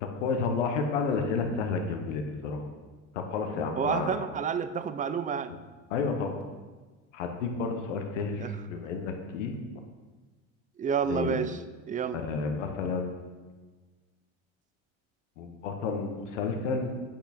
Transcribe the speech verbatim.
طب كويس، الله احب انا الاسئله السهله الجميله دي الصراحه. طب خلاص يا هو عم. فاهم، على الاقل بتاخد معلومه يعني. ايوه طبعا. هديك برضه سؤال سهل بما انك ايه. يلا إيه، ماشي يلا. آه مثلا بطل مسلسل